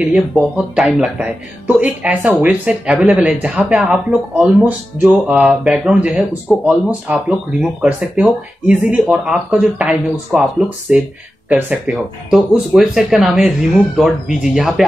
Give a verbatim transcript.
के लिए बहुत टाइम लगता है। तो एक ऐसा वेबसाइट अवेलेबल है जहां पे आप लोग ऑलमोस्ट जो बैकग्राउंड जो है उसको ऑलमोस्ट आप लोग रिमूव कर सकते हो इजीली, और आपका जो टाइम है उसको आप लोग सेव कर सकते हो। तो उस वेबसाइट का नाम है रिमूव डॉट बी जी। यहाँ पे